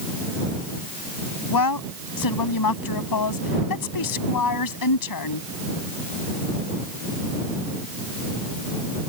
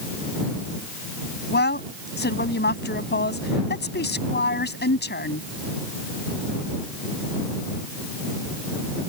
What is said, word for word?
Well, said William after a pause, let's be Squire's intern.